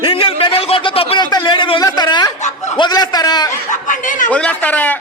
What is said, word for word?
engine petrol కోట్లు తప్పు చేస్తే లేడీని వదిలేస్తారా వదిలేస్తారా వదిలేస్తారా